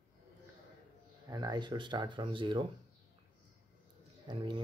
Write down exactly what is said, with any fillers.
and I should start from zero, and we need